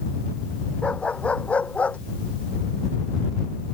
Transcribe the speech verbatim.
(no speech)